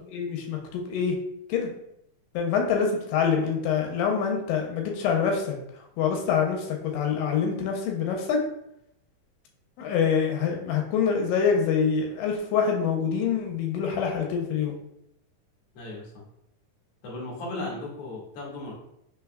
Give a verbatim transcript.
ايه مش مكتوب ايه كده. فاهم؟ فانت لازم تتعلم. انت لو ما انت ما جيتش على نفسك وقصت على نفسك وعلمت نفسك بنفسك، آه، ه- هتكون زيك زي ألف واحد موجودين بيجيله حالة حالتين في اليوم. ايوه صح. طب المقابل عندكم بتاخدوا